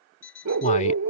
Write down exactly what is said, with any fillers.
White